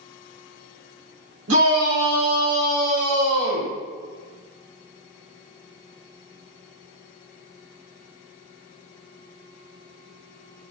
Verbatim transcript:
Goal!